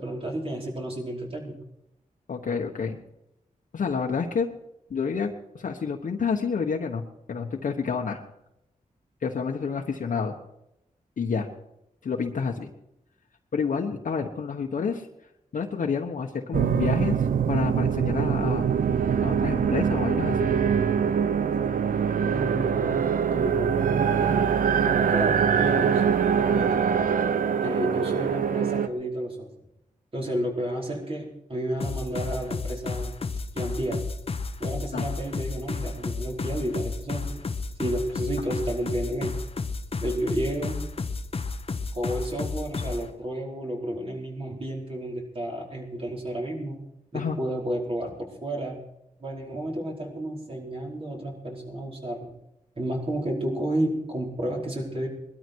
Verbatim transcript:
preguntaste y tenés ese conocimiento técnico. Ok, ok. O sea, la verdad es que yo diría, o sea, si lo pintas así, yo diría que no, que no estoy calificado a nada, que solamente soy un aficionado y ya, si lo pintas así. Pero igual, a ver, con los auditores, ¿no les tocaría como hacer como viajes para, para enseñar a, a otras empresas o algo así? Yo soy una empresa que audita los software. Entonces, lo que van a hacer es que a mí me van a mandar a la empresa Plantia. Yo ahora que se va a tener que decir, no, mira, yo tengo que auditar estos software. Si los procesos están cumpliendo bien. Entonces, yo llego, cojo el software, o sea, lo pruebo, lo pruebo en el mismo ambiente donde está ejecutándose ahora mismo. Después puedo poder probar por fuera. Bueno, en ningún momento vas a estar como enseñando a otras personas a usarlo. Es más como que tú coges y compruebas que se esté